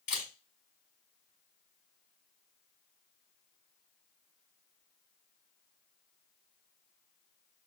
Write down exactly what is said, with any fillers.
(no speech)